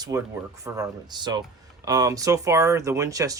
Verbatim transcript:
woodwork for varmints. So um, so far the Winchester